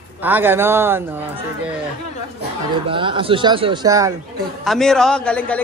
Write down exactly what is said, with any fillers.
Ah, ganon. Oh, sige. Ah, diba? Ang social, social. Okay. Amir, oh, galing-galing.